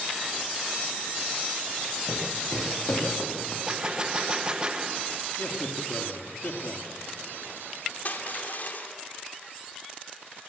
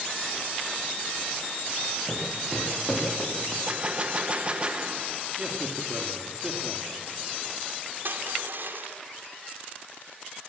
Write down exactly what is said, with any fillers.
Yes, Mister Clever. Sit down.